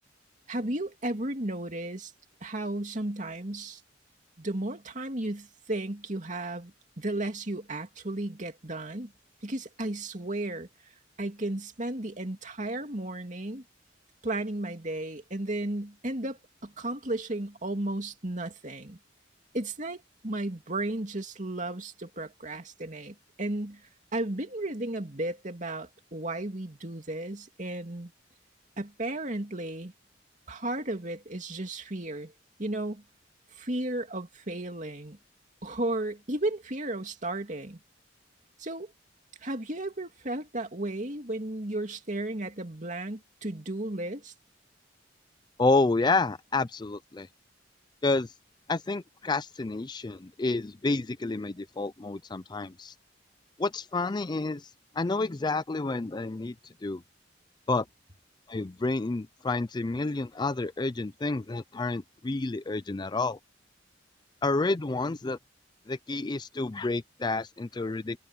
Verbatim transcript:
Have you ever noticed how sometimes the more time you think you have, the less you actually get done? Because I swear I can spend the entire morning planning my day and then end up accomplishing almost nothing. It's like my brain just loves to procrastinate. And I've been reading a bit about why we do this, and apparently, part of it is just fear. You know, fear of failing or even fear of starting. So, have you ever felt that way when you're staring at a blank to do list? Oh, yeah, absolutely. Because I think procrastination is basically my default mode sometimes. What's funny is I know exactly what I need to do, but my brain finds a million other urgent things that aren't really urgent at all. I read once that the key is to break tasks into ridic-